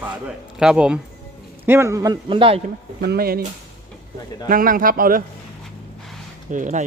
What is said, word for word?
ฝาด้วยครับผมนี่มันมันมันได้ใช่ไหมมันไม่ไอ้นี่นั่งนั่งทับเอาเด้อเออได้